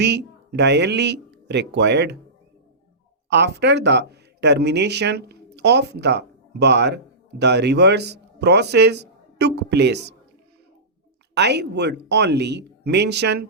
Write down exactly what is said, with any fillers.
be daily required. After the termination of the bar, the reverse process took place. I would only mention